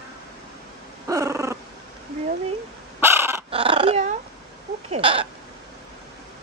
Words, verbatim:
Really? Yeah? Okay.